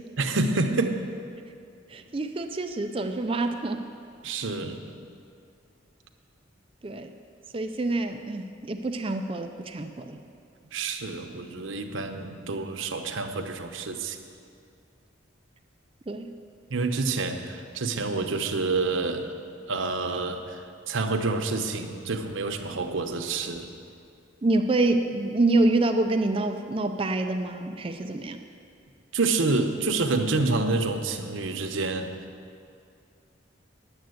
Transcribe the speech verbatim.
一喝确实总是挖的。是。对，所以现在嗯也不掺和了，不掺和了。是，我觉得一般都少掺和这种事情。对。因为之前之前我就是呃掺和这种事情，最后没有什么好果子吃。你会，你有遇到过跟你闹闹掰的吗？还是怎么样？就是就是很正常的那种情侣之间，